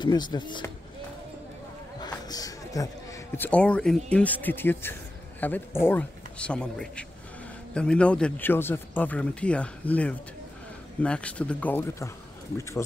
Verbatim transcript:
Means that that it's or an institute have it or someone rich. Then we know that Joseph of Arimathea lived next to the Golgotha, which was